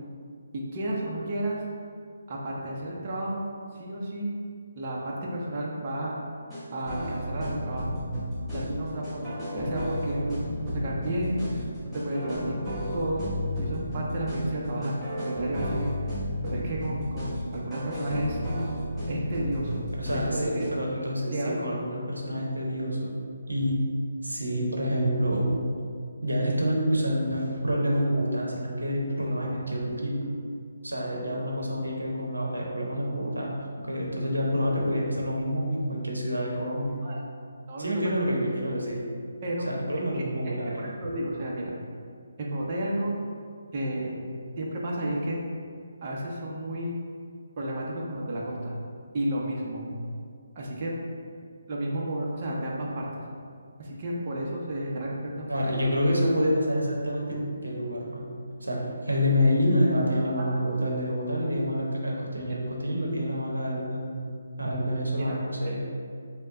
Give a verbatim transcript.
Y quieras o no quieras, aparte de hacer el trabajo, sí o sí, la parte personal va a alcanzar al trabajo de alguna otra forma, ya sea porque no se caen bien, no te puedes dar tiempo con todo, y eso es parte de la experiencia de trabajar. Pero es que con, con algunas personas es, es tedioso. O sea, sí, pero entonces sí, con algunas personas es tedioso. Y si, por ejemplo, ya esto no, o sea, no es un problema como Bogotá, sino que el problema de gestión aquí. O sea, ya es una cosa no tiene que ver con la otra, el problema es en Bogotá. Porque entonces ya el problema te puede pasar lo mismo en cualquier ciudad enorme. Normal, no lo Sí, me entiendes lo que yo quiero decir. O pero sea, el es problema es que, en es que Bogotá. por eso lo digo, o sea, mira, en Bogotá hay algo que siempre pasa y es que a veces son muy problemáticos con los de la costa. Y lo mismo. Así que lo mismo por, o sea, de ambas partes. Así que por eso se generan tantos Ahora, yo creo que eso puede pasar exactamente en cualquier lugar, ¿no? O sea, el de Medellín además tiene la mala Bogotá, el de Bogotá le tiene mala al costeño, el costeño le tiene la mala al, al venezolano, Mira, no sé.